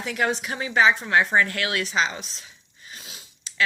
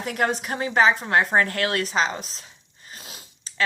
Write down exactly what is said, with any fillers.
I think I was coming back from my friend Haley's house,